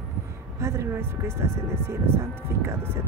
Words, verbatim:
Padre nuestro que estás en el cielo, santificado sea